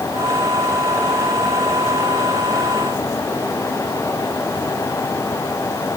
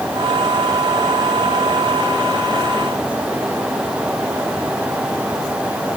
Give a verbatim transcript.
(no speech)